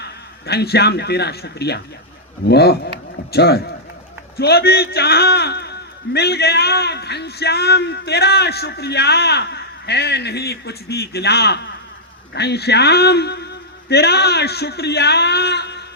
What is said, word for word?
घनश्याम तेरा शुक्रिया। वाह अच्छा है। जो भी चाहा मिल गया घनश्याम तेरा शुक्रिया, है नहीं कुछ भी गिला। घनश्याम तेरा शुक्रिया,